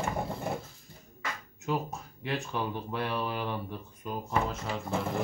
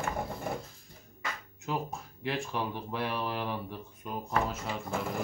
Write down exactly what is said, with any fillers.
Çok geç kaldık, bayağı oyalandık. Soğuk hava şartları